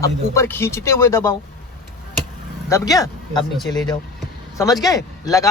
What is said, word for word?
अब ऊपर खींचते हुए दबाओ, दब गया, अब नीचे ले जाओ, समझ गए? लगा